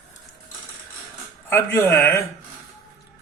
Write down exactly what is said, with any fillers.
अब जो है